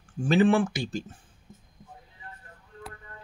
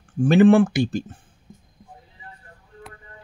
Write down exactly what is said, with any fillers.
minimum T P.